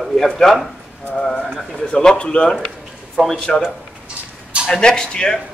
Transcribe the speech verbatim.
we have done, uh, and I think there's a lot to learn from each other. And next year